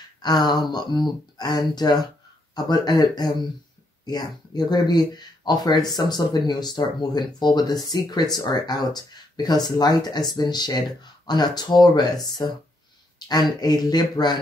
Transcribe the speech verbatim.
Um, and, uh, but, uh, um, yeah, you're going to be offered some sort of a new start moving forward. The secrets are out because light has been shed on a Taurus and a Libra.